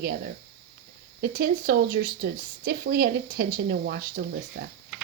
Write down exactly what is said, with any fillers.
together. The tin soldier stood stiffly at attention and watched Alyssa.